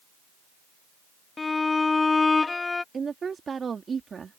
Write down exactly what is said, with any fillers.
In the first battle of Ypres,